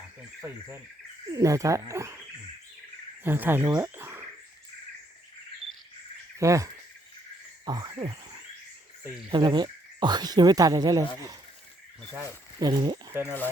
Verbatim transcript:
เป็นสี่เส้นเดี๋ยวจะเดี๋ยวถ่ายรูปโอเคอ๋อสี่เส้นนะพี่โอ้ยยังไม่ตัดเลยได้เลยไม่ใช่เดี๋ยวนี้เส้นอะไร